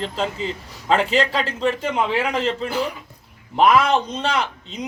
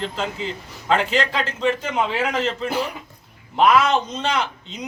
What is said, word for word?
చెప్తానికి ఆడ cake cutting పెడితే మా వేరన్న చెప్పిండు మా ఉన్న